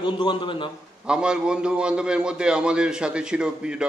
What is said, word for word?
বন্ধু বান্ধবের নাম? আমার বন্ধু বান্ধবের মধ্যে আমাদের সাথে ছিল